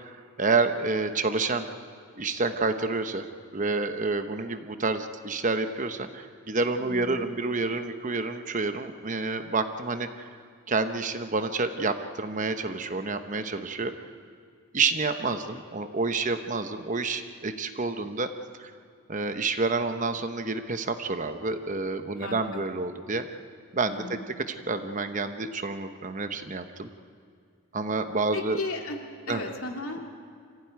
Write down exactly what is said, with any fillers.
Eğer, eee, çalışan işten kaytarıyorsa ve, eee, bunun gibi bu tarz işler yapıyorsa gider onu uyarırım. bir uyarırım, iki uyarırım, üç uyarırım. Eee, baktım, hani, kendi işini bana ça yaptırmaya çalışıyor, onu yapmaya çalışıyor. İşini yapmazdım. O o işi yapmazdım. O iş eksik olduğunda, eee, işveren ondan sonra gelip hesap sorardı. Eee, "Bu neden böyle oldu?" diye. Ben de tek tek açıklardım. Ben kendi sorumluluklarımın hepsini yaptım ama bazı. Peki, eh Evet. Hı hı.